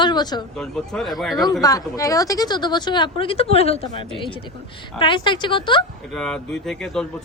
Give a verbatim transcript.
দশ বছর দশ বছর এবং এগারো থেকে চোদ্দ বছরের আপুরা কিন্তু পরে ফেলতে পারবে। এই যে দেখুন প্রাইস থাকছে কত, এটা দুই থেকে দশ বছর